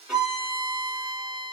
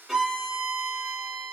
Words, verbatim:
(no speech)